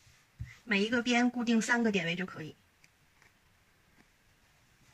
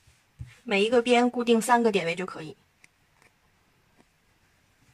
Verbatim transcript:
每一个边固定三个点位就可以。